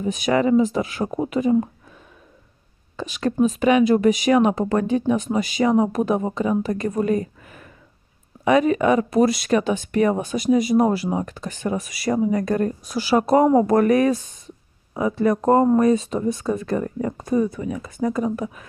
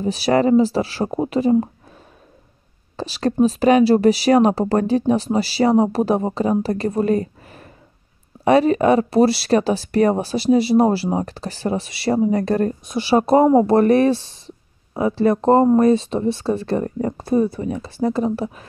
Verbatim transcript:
vis šeriamės, dar šakų turim. Kažkaip nusprendžiau be šieno pabandyti, nes nuo šieno būdavo krenta gyvuliai. Ar, ar purškia tas pievas, aš nežinau, žinokit, kas yra su šienu negerai. Su šakom, obuoliais, atliekom, maisto, viskas gerai. Niek, tu, tu, niekas nekrenta.